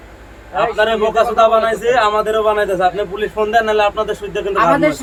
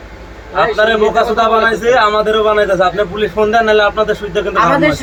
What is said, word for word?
আপনারে বোকাচোদা বানাইছে, আমাদেরও বানাইতেছে। আপনি পুলিশ ফোন দেন, নাহলে আপনাদের সুবিধা কিন্তু